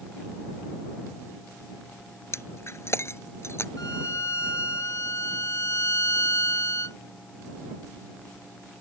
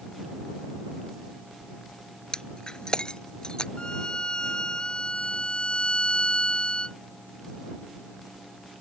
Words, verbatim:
(no speech)